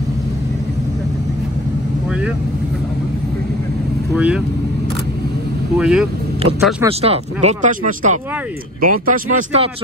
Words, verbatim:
Who are you? Who are you? Who are you? Don't touch my stuff. No, Don't touch you. my stuff. Who are you? Don't touch my stuff, sir.